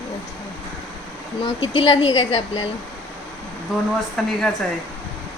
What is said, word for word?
अच्छा, मग कितीला निघायचं आपल्याला? दोन वाजता निघायचं आहे.